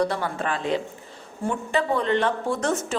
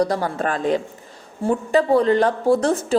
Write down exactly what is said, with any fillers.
മന്ത്രാലയം. മുട്ട പോലുള്ള പൊതു സ്റ്റോ